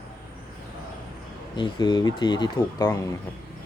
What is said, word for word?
นี่คือวิธีที่ถูกต้องนะครับ